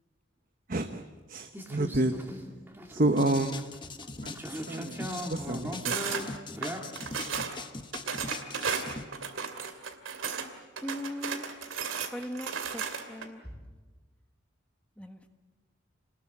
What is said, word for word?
Noted. So, um, tiens, tiens, on avance. Bien. Mm, what do you next? Uh, let me